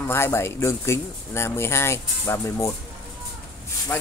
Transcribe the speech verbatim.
và hai mươi bảy, đường kính là mười hai và mười một.